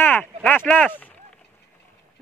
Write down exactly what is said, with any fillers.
Last, last.